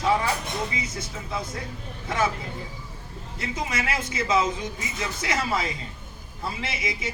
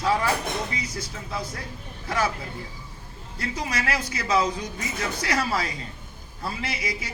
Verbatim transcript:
सारा जो भी सिस्टम था उसे खराब कर दिया। किंतु मैंने उसके बावजूद भी जब से हम आए हैं हमने एक एक